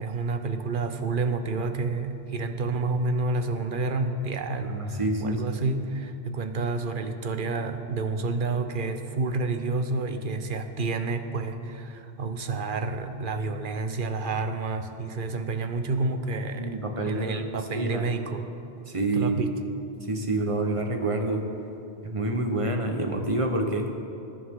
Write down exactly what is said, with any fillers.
Es una película full emotiva que gira en torno más o menos a la Segunda Guerra Mundial Ah, sí, o sí, algo sí, así. sí. Que cuenta sobre la historia de un soldado que es full religioso y que se abstiene pues a usar la violencia, las armas y se desempeña mucho como El que papel en el de, papel sí, de la, médico. ¿Tú lo has visto? sí, sí, sí, bro, yo la recuerdo. Es muy, muy buena y emotiva porque